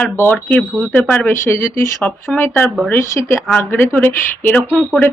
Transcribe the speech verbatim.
তার বরকে ভুলতে পারবে, সে যদি সবসময় তার বরের সাথে আগড়ে ধরে এরকম করে